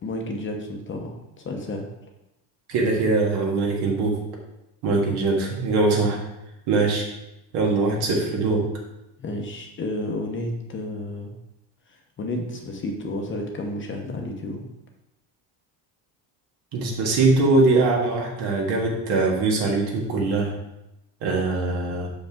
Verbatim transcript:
مايكل جاكسون طبعا، سؤال سهل. كده كده ملك البوب مايكل جاكسون، إجابة صح. ماشي، يلا واحد صفر دوك. ماشي. آه، أغنية آه، أغنية ديسباسيتو وصلت كام مشاهدة على اليوتيوب؟ ديسباسيتو دي أعلى واحدة جابت فيوز على اليوتيوب كلها. آه